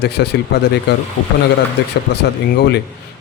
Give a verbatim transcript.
अध्यक्ष शिल्पा दरेकर, उपनगराध्यक्ष प्रसाद इंगवले,